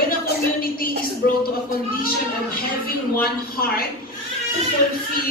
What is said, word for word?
When a community is brought to a condition of having one heart to fulfill